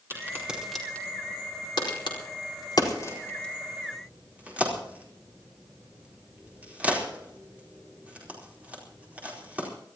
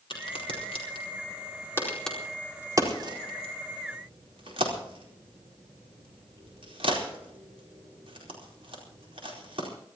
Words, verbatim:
(no speech)